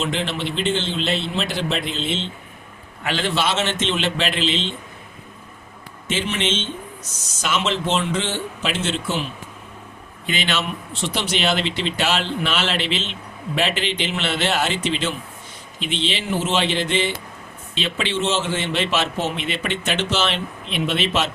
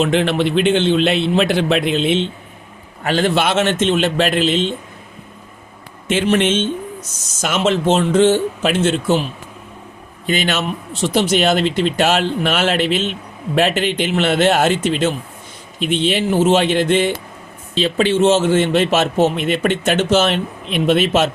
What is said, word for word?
போன்று நமது வீடுகளில் உள்ள இன்வெர்டர் பேட்டரிகளில் அல்லது வாகனத்தில் உள்ள பேட்டரிகளில் டெர்மினல் சாம்பல் போன்று படிந்திருக்கும். இதை நாம் சுத்தம் செய்யாது விட்டுவிட்டால் நாளடைவில் பேட்டரி டெர்மினலை அரித்துவிடும். இது ஏன் உருவாகிறது, எப்படி உருவாகிறது என்பதை பார்ப்போம். இது எப்படி தடுப்பலாம் என்பதை பார்ப்போம்.